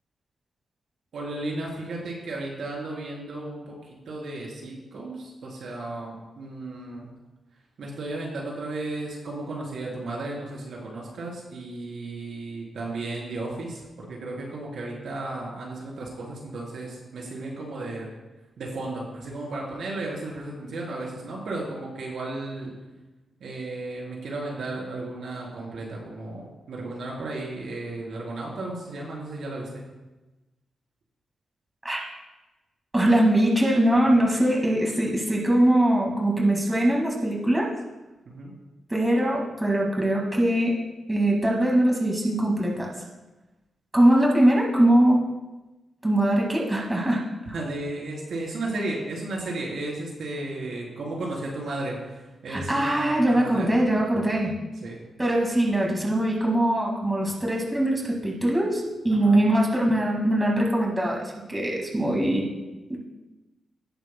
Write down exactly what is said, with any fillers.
Hola Lina, fíjate que ahorita ando viendo un poquito de sitcoms, o sea, mm, me estoy aventando otra vez Cómo conocí a tu madre, no sé si la conozcas, y también The Office, porque creo que como que ahorita ando haciendo otras cosas, entonces me sirven como de, de fondo, así como para ponerlo y a veces le presto atención, a veces no, pero como que igual eh, me quiero aventar alguna completa, como me recomendaron por ahí, eh, El Argonauta, algo se llama, no sé si ya la viste. Hola, Mitchell, no, no sé, eh, estoy, estoy como, como que me suenan las películas, Ujú. pero, pero creo que eh, tal vez no las he visto incompletas. ¿Cómo es la primera? ¿Cómo tu madre qué? De, este, es una serie, es una serie, es este, ¿Cómo conocí a tu madre? Es Ah, ya me una, acordé, ya me acordé. sí. Pero sí, no, yo solo me vi como, como los tres primeros capítulos y no vi Ajá. más, pero me, han- me lo han recomendado, dicen que es muy,